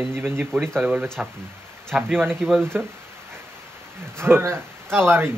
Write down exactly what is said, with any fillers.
গেঞ্জি বেঞ্জি পরিস তাহলে বলবে ছাপড়ি। ছাপড়ি মানে কি বলতো? কালারিং